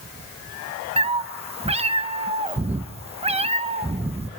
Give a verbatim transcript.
(no speech)